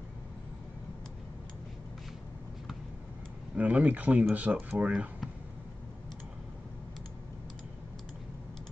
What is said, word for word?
Now let me clean this up for you.